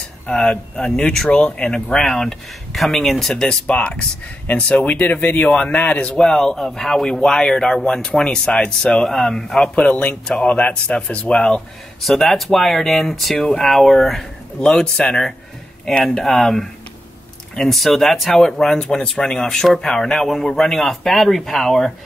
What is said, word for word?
uh, a neutral and a ground coming into this box. And so we did a video on that as well of how we wired our one twenty side. So um, I'll put a link to all that stuff as well. So that's wired into our load center, and um, and so that's how it runs when it's running off shore power. Now when we're running off battery power,